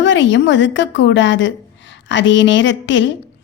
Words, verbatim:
ஒருவரையும் ஒதுக்கக்கூடாது. அதே நேரத்தில்